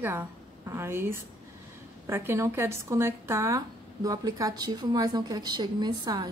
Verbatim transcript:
Aí, para quem não quer desconectar do aplicativo, mas não quer que chegue mensagem.